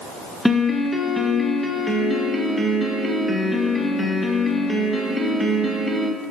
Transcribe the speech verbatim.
(no speech)